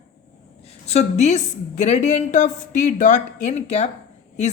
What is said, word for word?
So this gradient of t dot n cap is